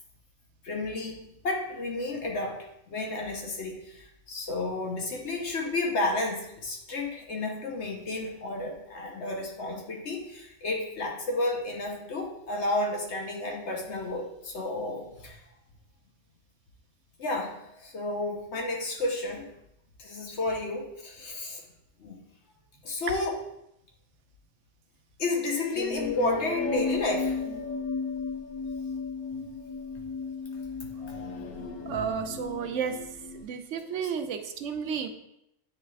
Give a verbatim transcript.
friendly, but remain adopt when necessary. So discipline should be balanced, strict enough to maintain order and uh, responsibility, yet flexible enough to allow understanding and personal growth. So yeah, so my next question, this is for you. So is discipline important in daily life? Uh, so yes, discipline is extremely